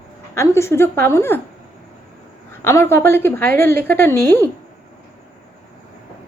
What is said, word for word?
আমি কি সুযোগ পাবো না? আমার কপালে কি ভাইরাল লেখাটা নেই?